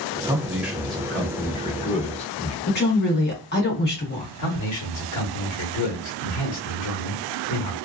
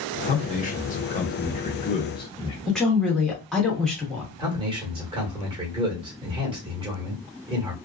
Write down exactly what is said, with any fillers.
Combinations of complementary goods. Oh, John, really, I don't wish to walk. Combinations of complementary goods enhance the enjoyment.